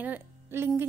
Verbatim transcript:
link